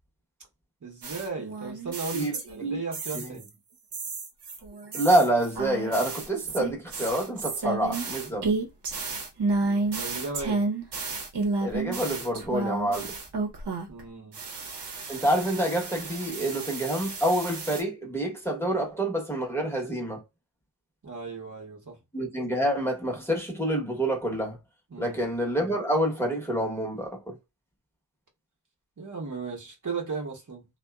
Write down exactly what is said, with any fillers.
ازاي؟ طب استنى اقول لك ليه اختيار تاني. لا لا ازاي؟ لا انا كنت لسه اديك اختيارات انت اتسرعت. مش ده تمانية تسعة عشرة الاجابه ليفربول يا معلم. انت عارف انت اجابتك دي نوتنجهام اول فريق بيكسب دوري ابطال بس من غير هزيمه. ايوه ايوه صح. نوتنجهام ما ما خسرش طول البطوله كلها، مم. لكن الليفر اول فريق في العموم بقى كله. يا عم ماشي كده كام اصلا؟